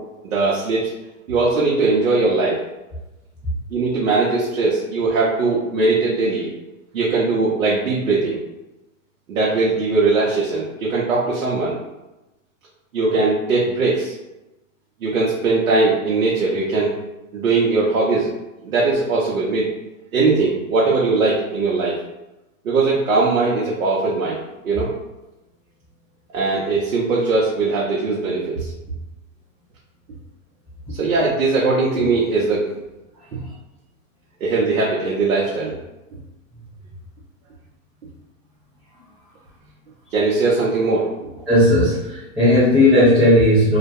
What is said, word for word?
the sleeps. You also need to enjoy your life. You need to manage your stress. You have to meditate daily. You can do like deep breathing, that will give you relaxation. You can talk to someone. You can take breaks. You can spend time in nature. You can doing your hobbies. That is also good. Mean anything, whatever you like in your life, because a calm mind is a powerful mind, you know, and a simple choice will have the huge benefits. So yeah, this according to me is the a healthy habit, healthy lifestyle. Can you share something more? Yes, yes. A healthy lifestyle is